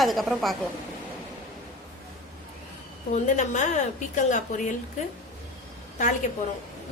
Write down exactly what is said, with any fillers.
அதுக்கப்புறம் பார்க்கலாம். இப்போ வந்து நம்ம பீக்கங்காய் பொரியலுக்கு தாளிக்க போகிறோம்.